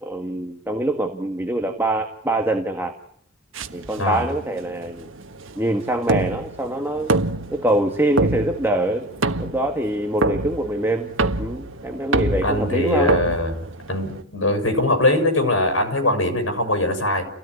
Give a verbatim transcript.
ờm, trong cái lúc mà ví dụ là ba ba dần chẳng hạn, thì con cái nó À, có thể là nhìn sang mẹ nó, sau đó nó nó cầu xin cái sự giúp đỡ. Lúc đó thì một người cứng một người mềm. Ừ, em em nghĩ vậy cũng anh hợp lý đúng thì không? ờ, anh ừ, thì cũng hợp lý, nói chung là anh thấy quan điểm này nó không bao giờ nó sai.